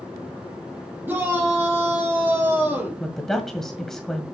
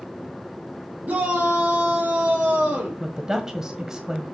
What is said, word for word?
Goal! But the Duchess exclaimed,